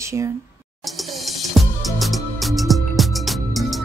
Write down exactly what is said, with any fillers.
tune.